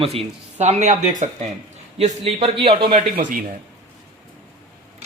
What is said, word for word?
Machine सामने आप देख सकते हैं, ये स्लीपर की ऑटोमेटिक मशीन है।